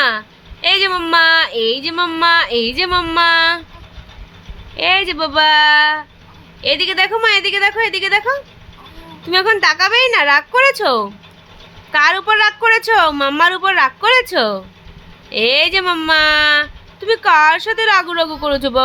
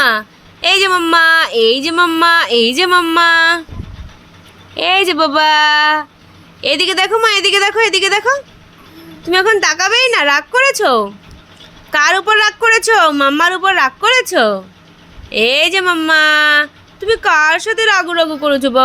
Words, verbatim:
এই যে মাম্মা, এই যে মাম্মা, এই যে মাম্মা, এই যে বাবা, এদিকে দেখো মা, এদিকে দেখো, এদিকে দেখো। তুমি এখন তাকাবেই না? রাগ করেছো? কার উপর রাগ করেছো? মাম্মার উপর রাগ করেছো? এই যে মাম্মা, তুমি কার সাথে রাগু রাগু করেছো?